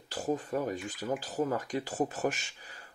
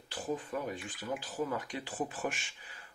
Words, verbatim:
trop fort et justement trop marqué, trop proche